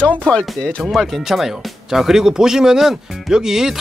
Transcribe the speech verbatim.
점프할 때 정말 괜찮아요. 자, 그리고 보시면은 여기